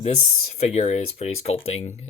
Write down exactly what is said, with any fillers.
This figure is pretty sculpting.